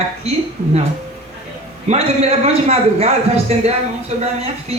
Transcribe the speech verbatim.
Aqui, não. Mas eu me levanto de madrugada para estender a mão sobre a minha filha.